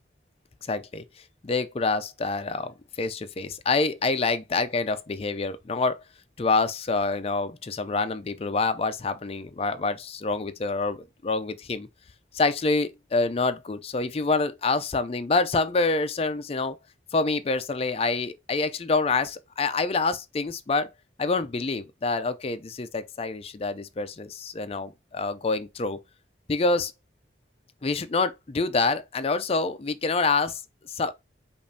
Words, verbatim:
Exactly. They could ask that uh, face to face. I I like that kind of behavior, not to ask uh, you know to some random people what, what's happening, what, what's wrong with her or wrong with him. It's actually uh, not good. So if you want to ask something, but some persons, you know, for me personally, I I actually don't ask. I, I will ask things, but I won't believe that okay, this is the exact issue that this person is you know uh, going through, because we should not do that. And also we cannot ask some